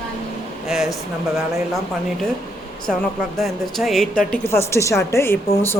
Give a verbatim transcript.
S நம்ம வேலையெல்லாம் பண்ணிவிட்டு செவன் ஓ கிளாக் தான் எழுந்திரிச்சா எயிட் தேர்ட்டிக்கு ஃபஸ்ட்டு ஷார்ட்டு இப்போவும்